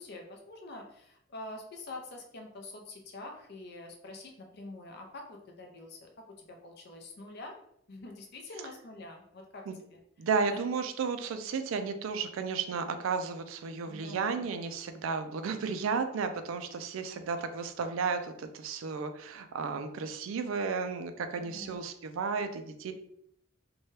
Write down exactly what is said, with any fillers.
Возможно, а, списаться с кем-то в соцсетях и спросить напрямую: "А как вот ты добился? Как у тебя получилось? С нуля? Действительно с нуля? Вот как М, тебе?" да, я думаю, что вот соцсети, они тоже, конечно, оказывают свое Мгм. влияние, не всегда благоприятное, потому что все всегда так выставляют вот это всё, ам, красивое, м, как они всё Мгм. успевают, и детей